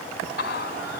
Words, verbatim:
(no speech)